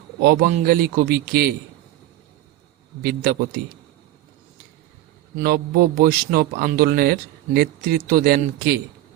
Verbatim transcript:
অবাঙ্গালী কবি কে? বিদ্যাপতি। নব্য বৈষ্ণব আন্দোলনের নেতৃত্ব দেন কে?